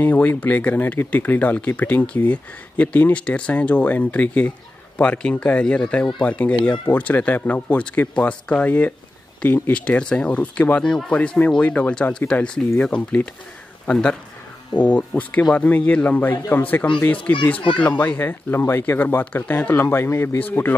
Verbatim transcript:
वही black granite की टिकली डाल के फिटिंग की हुई है। ये तीन स्टेयर्स हैं जो एंट्री के पार्किंग का एरिया रहता है, वो पार्किंग एरिया पोर्च रहता है अपना, वो पोर्च के पास का ये तीन स्टेयर्स हैं। और उसके बाद में ऊपर इसमें वही डबल चार्ज की टाइल्स ली हुई है कंप्लीट अंदर। और उसके बाद में ये लंबाई कम से कम भी इसकी बीस फुट लंबाई है। लंबाई की अगर बात करते हैं तो लंबाई में ये बीस फुट